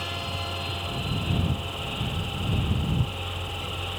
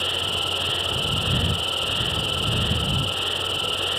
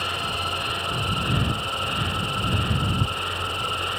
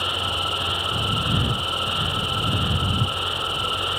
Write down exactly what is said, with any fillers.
(no speech)